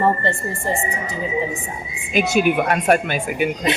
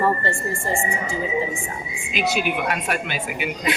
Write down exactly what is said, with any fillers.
small businesses to do it themselves. Actually, you've answered my second question.